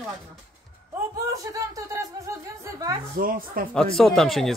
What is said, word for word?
ładna. O Boże, tam to teraz może odwiązywać? Zostaw. A co tam się nie